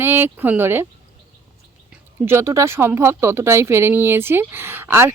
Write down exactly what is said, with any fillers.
অনেকক্ষণ ধরে যতটা সম্ভব ততটাই পেরে নিয়েছি। আর